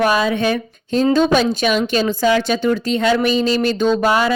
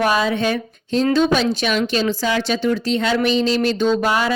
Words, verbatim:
वार है। हिंदू पंचांग के अनुसार चतुर्थी हर महीने में दो बार